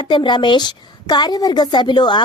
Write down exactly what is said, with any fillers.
సత్యం రమేష్, కార్యవర్గ సభ్యులు